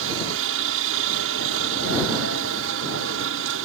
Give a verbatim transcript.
(no speech)